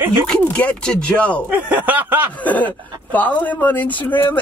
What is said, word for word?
You can get to Joe. Follow him on Instagram